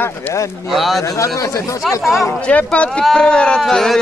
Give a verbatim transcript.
Cepat di